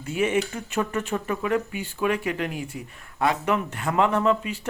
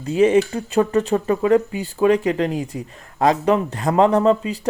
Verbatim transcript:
দিয়ে একটু ছোট্ট ছোট্ট করে পিস করে কেটে নিয়েছি। একদম ধামা ধামা পিসটা